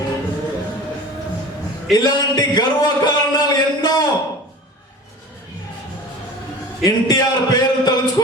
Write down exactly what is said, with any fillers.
ఇలాంటి గర్వకారణాలు ఎన్నో ఎన్టీఆర్ పేరు తలుచుకో